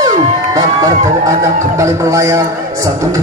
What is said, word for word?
Dan para tahu anak kembali melayang satu